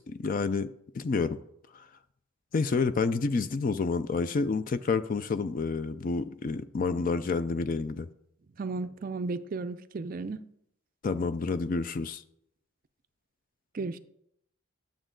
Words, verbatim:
Yani bilmiyorum. Neyse öyle ben gidip izleyeyim o zaman Ayşe. Onu tekrar konuşalım e, bu e, Maymunlar Cehennemi ile ilgili. Tamam, tamam, bekliyorum fikirlerini. Tamamdır hadi görüşürüz. Görüş.